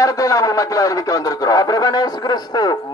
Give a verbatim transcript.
நாம மக்கள் அறிவிக்க வந்திருக்கிறோம். பிரபு இயேசு கிறிஸ்து